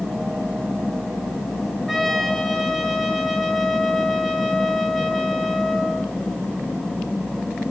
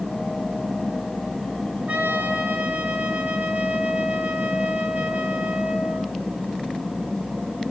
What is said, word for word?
(no speech)